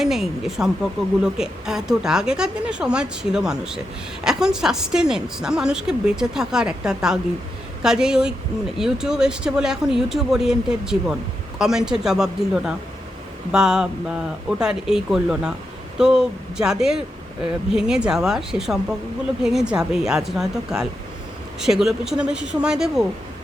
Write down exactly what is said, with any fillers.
নেই যে সম্পর্কগুলোকে এতটা, আগেকার দিনে সময় ছিল মানুষের, এখন সাস্টেনেন্স না, মানুষকে বেঁচে থাকার একটা তাগিদ। কাজেই ওই ইউটিউব এসছে বলে এখন ইউটিউব ওরিয়েন্টেড জীবন, কমেন্টের জবাব দিল না বা ওটার এই করলো না। তো যাদের ভেঙে যাওয়ার, সে সম্পর্কগুলো ভেঙে যাবেই, আজ নয়তো কাল। সেগুলোর পিছনে বেশি সময় দেবো